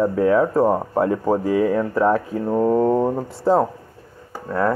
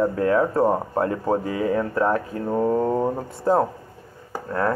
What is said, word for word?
aberto, ó, para ele poder entrar aqui no, no pistão, né?